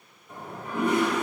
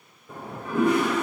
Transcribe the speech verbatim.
(no speech)